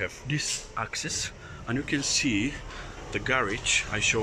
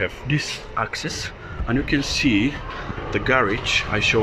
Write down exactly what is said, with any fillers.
have this access, and you can see the garage I showed